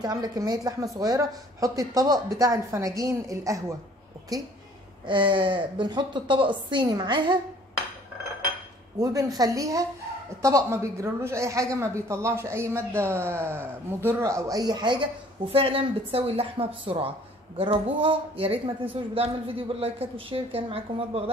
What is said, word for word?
عامله كميه لحمه صغيره حطي الطبق بتاع الفناجين القهوه. اوكي آه بنحط الطبق الصيني معاها وبنخليها الطبق ما بيجرلوش اي حاجه، ما بيطلعش اي ماده مضره او اي حاجه، وفعلا بتسوي اللحمه بسرعه. جربوها يا ريت ما تنسوش بدعم الفيديو باللايكات والشير. كان معاكم مطبخ